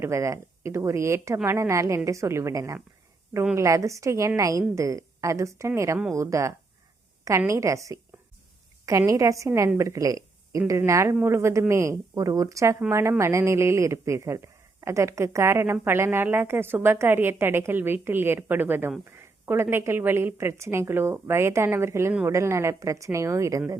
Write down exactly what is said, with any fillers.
சாப்பிடுவதால் இது ஒரு ஏற்றமான நாள் என்று சொல்லிவிடலாம். உங்கள் அதிர்ஷ்ட எண் ஐந்து. அதிர்ஷ்ட நிறம் ஊதா. கன்னிராசி. கன்னிராசி நண்பர்களே, இன்று நாள் முழுவதுமே ஒரு உற்சாகமான மனநிலையில் இருப்பீர்கள். அதற்கு காரணம் பல நாளாக சுபகாரிய தடைகள் வீட்டில் ஏற்படுவதும், குழந்தைகள் வழியில் பிரச்சனைகளோ வயதானவர்களின் உடல்நல பிரச்சனையோ இருந்தது.